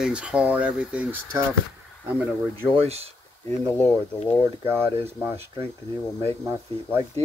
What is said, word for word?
Everything's hard, everything's tough. I'm going to rejoice in the Lord. The Lord God is my strength, and He will make my feet like deer.